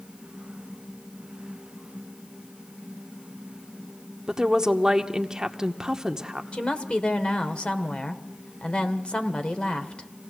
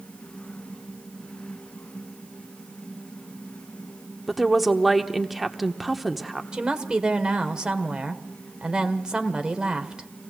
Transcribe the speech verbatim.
But there was a light in Captain Puffin's house. She must be there now, somewhere. And then somebody laughed.